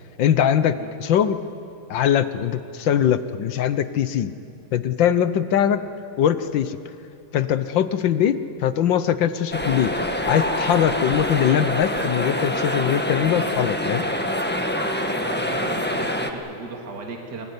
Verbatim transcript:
انت عندك شغل على اللابتوب، انت بتشتغل باللابتوب، مش عندك بي سي، فانت بتعمل اللابتوب بتاعك ورك ستيشن، فانت بتحطه في البيت، فهتقوم موصل كارت شاشه في البيت، عايز تتحرك تقوم واخد اللاب بس من غير كارت شاشه من غير الكلام ده وتتحرك يعني. وجوده حواليك كده